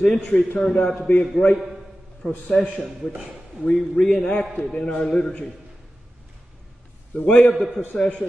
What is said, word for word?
entry turned out to be a great procession, which we reenacted in our liturgy. The way of the procession